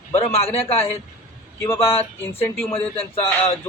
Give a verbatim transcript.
बरं, मागण्या काय आहेत की बाबा इन्सेंटिव्हमध्ये त्यांचा जो